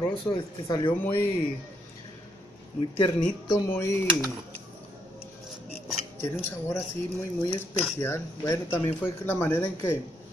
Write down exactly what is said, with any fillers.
Este salió muy muy tiernito, muy tiene un sabor así muy muy especial. Bueno, también fue la manera en que